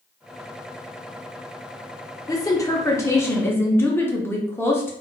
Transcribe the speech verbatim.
This interpretation is indubitably close to